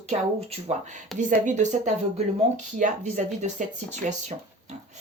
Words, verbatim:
chaos, tu vois, vis-à-vis de cet aveuglement qu'il y a vis-à-vis de cette situation.